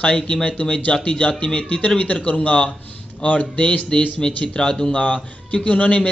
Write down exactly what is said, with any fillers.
काहे कि मैं तुम्हें जाति जाति में तितर बितर करूँगा और देश देश में छितरा दूंगा, क्योंकि उन्होंने